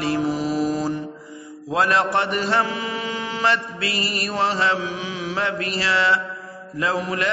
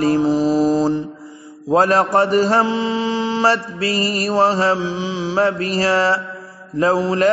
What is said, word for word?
ظالمون ولقد همت به وهم بها لولا